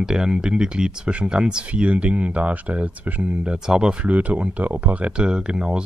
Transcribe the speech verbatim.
der ein Bindeglied zwischen ganz vielen Dingen darstellt, zwischen der Zauberflöte und der Operette genauso